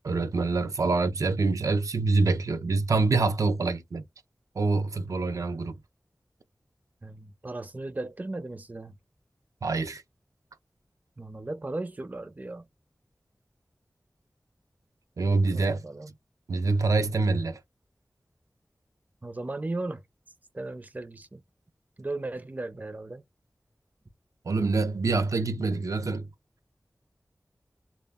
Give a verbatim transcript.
Öğretmenler falan hepsi hepimiz hepsi bizi bekliyor. Biz tam bir hafta okula gitmedik. O futbol oynayan grup. Yani parasını ödettirmedi mi size? Hayır. Normalde para istiyorlardı ya. O Ne bize yapalım? bize para istemediler. O zaman iyi olur. İstememişler bir şey. Dövmediler de herhalde. Oğlum ne bir hafta gitmedik zaten.